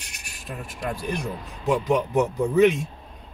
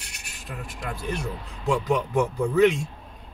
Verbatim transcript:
Trying to subscribe to Israel. But but but but really,